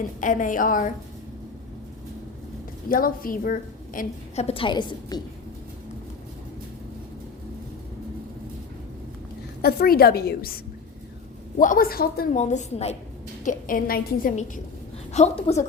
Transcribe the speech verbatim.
and M A R, yellow fever, and hepatitis B. The three W's. What was Health and Wellness in nineteen seventy-two? Health was a